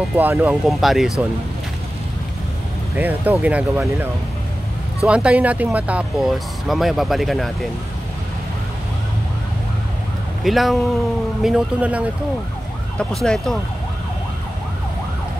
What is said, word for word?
kung ano ang comparison. Ayan, ito ginagawa nila oh. So antayin natin matapos, mamaya babalikan natin. Ilang minuto na lang ito, tapos na ito.